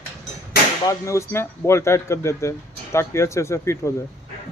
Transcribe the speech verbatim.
बाद में उसमें बॉल टाइट कर देते हैं ताकि अच्छे से फिट हो जाए।